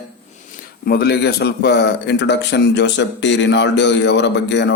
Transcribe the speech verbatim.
ಮೊದಲಿಗೆ ಸ್ವಲ್ಪ introduction. Joseph T ರಿನಾಲ್ಡೋ ಅವರ ಬಗ್ಗೆ